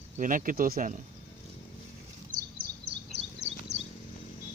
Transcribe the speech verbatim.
వెనక్కి తోసాను.